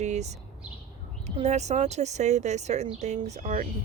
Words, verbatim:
And that's not to say that certain things aren't